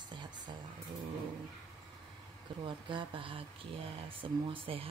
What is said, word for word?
sehat selalu, keluarga bahagia, semua sehat.